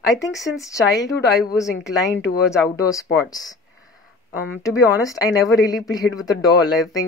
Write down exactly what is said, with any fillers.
I think since childhood I was inclined towards outdoor sports. Um, to be honest, I never really played with a doll. I think